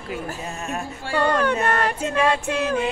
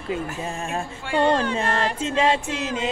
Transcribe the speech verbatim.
kwenda ona tinda tine